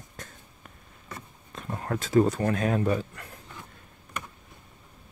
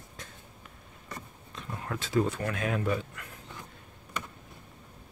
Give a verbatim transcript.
Kind of hard to do with one hand, but